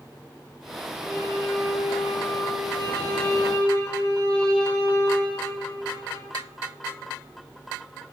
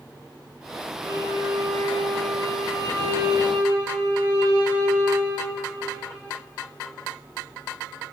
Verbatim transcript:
(no speech)